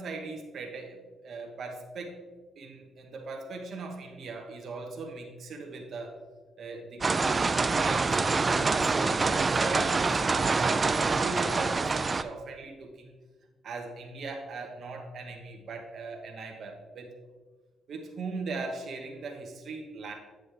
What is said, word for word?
society is prete- uh, perspect in, in the perspective of India is also mixed with the uh, the is oftenly looking as India as not enemy but uh, a neighbor with with whom they are sharing the history land